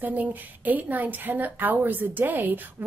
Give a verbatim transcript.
spending eight, nine, ten hours a day